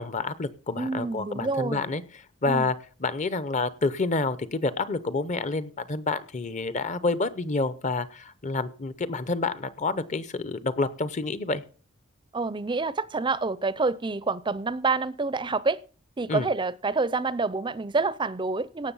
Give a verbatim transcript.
và áp lực của bạn à, của Ừm, cái đúng bản thân rồi. bạn ấy. Ừm. Và bạn nghĩ rằng là từ khi nào thì cái việc áp lực của bố mẹ lên bản thân bạn thì đã vơi bớt đi nhiều và làm, ừm, cái bản thân bạn đã có được cái sự độc lập trong suy nghĩ như vậy? Ờ, mình nghĩ là chắc chắn là ở cái thời kỳ khoảng tầm năm ba, năm tư đại học ấy, thì có thể Ừm. là cái thời gian ban đầu bố mẹ mình rất là phản đối, nhưng mà